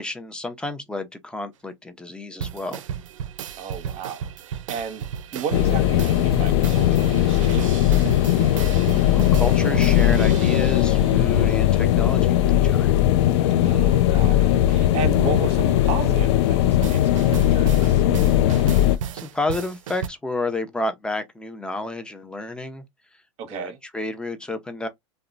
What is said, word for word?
sometimes led to conflict and disease as well. Oh, wow. And what exactly do you mean by culture? Cultures shared ideas, food, and technology with each other. And what were some positive effects? Some positive effects were they brought back new knowledge and learning. Okay. Uh, trade routes opened up,